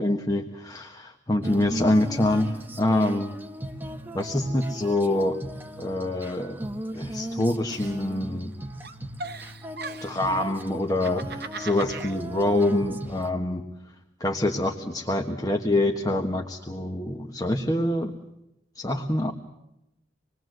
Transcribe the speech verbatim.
Irgendwie haben die mir es angetan. Ähm, was ist mit so äh, historischen Dramen oder sowas wie Rome? Ähm, Gab es jetzt auch zum zweiten Gladiator? Magst du solche Sachen?